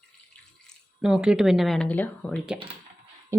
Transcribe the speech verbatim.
നോക്കിയിട്ട് പിന്നെ വേണമെങ്കിൽ ഒഴിക്കാം.